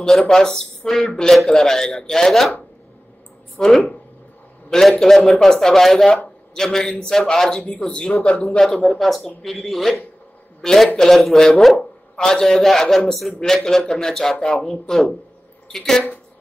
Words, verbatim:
मेरे पास full black colour आएगा। क्या आएगा? फुल ब्लैक कलर मेरे पास तब आएगा जब मैं इन सब आरजीबी को जीरो कर दूंगा तो मेरे पास कंप्लीटली एक ब्लैक कलर जो है वो आ जाएगा, अगर मैं सिर्फ ब्लैक कलर करना चाहता हूं तो। ठीक है।